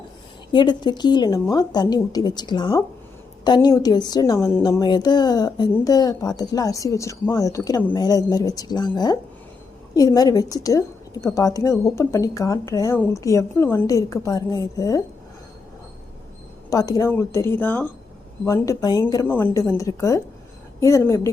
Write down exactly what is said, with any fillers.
எடுத்து கீழே நம்ம தண்ணி ஊற்றி வச்சுக்கலாம். தண்ணி ஊற்றி வச்சுட்டு நம்ம நம்ம எதை எந்த பாத்திரத்தில் அரிசி வச்சுருக்கோமோ அதை தூக்கி நம்ம மேலே இது மாதிரி வச்சுக்கலாங்க. இது மாதிரி வச்சுட்டு இப்போ பார்த்திங்கன்னா அதை ஓப்பன் பண்ணி காட்டுறேன். உங்களுக்கு எவ்வளோ வண்டு இருக்குது பாருங்கள். இது பார்த்திங்கன்னா உங்களுக்கு தெரியுதா, வண்டு பயங்கரமாக வண்டு வந்திருக்கு. இதை நம்ம எப்படி